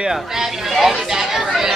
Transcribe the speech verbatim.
Yeah.